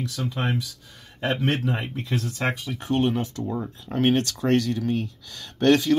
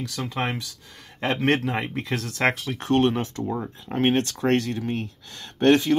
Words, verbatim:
sometimes at midnight because it's actually cool enough to work. I mean, it's crazy to me. But if you